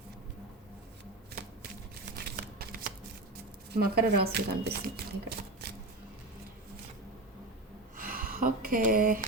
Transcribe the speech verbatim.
మకర రాశి కనిపిస్తుంది ఇక్కడ. ఓకే,